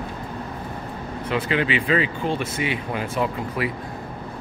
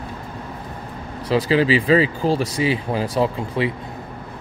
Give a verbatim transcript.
So it's going to be very cool to see when it's all complete.